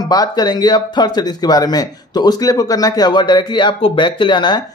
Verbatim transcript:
बात करेंगे अब थर्ड सेटिंग्स के बारे में। तो उसके लिए आपको करना क्या होगा, डायरेक्टली आपको बैक चले आना है।